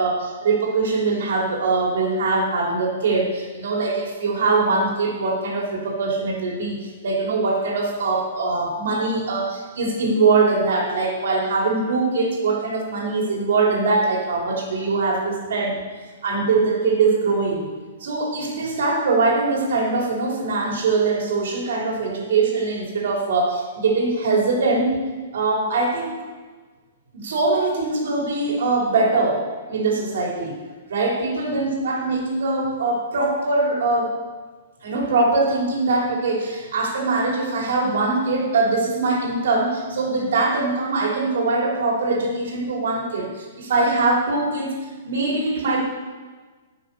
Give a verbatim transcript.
repercussion will have uh, will have having a kid. You know, like if you have one kid, what kind of repercussion it will be, like you know what kind of uh, uh, money uh, is involved in that, like while having two kids, what kind of money is involved in that, like how much do you have to spend until the kid is growing. So if they start providing this kind of you know financial and social kind of education instead of uh, getting hesitant, uh, I think so many things will be uh, better in the society, right? People will start making a, a proper uh, you know proper thinking that okay, after marriage if I have one kid, uh, this is my income, so with that income I can provide a proper education to one kid. If I have two kids, maybe it might